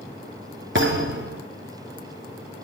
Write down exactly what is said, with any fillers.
(no speech)